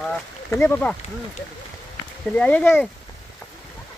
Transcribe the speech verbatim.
चलिए पापा, चलिए आइए।